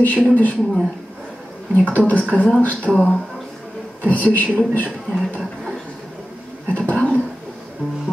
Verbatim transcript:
Ты еще любишь меня? Мне кто-то сказал, что ты все еще любишь меня. Это, это правда?